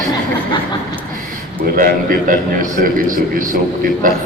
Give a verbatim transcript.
Berang titah nyeseuh isuk-isuk titah